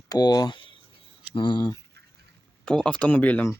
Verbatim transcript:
по, по автомобілям.